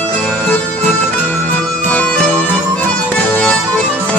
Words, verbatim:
(no speech)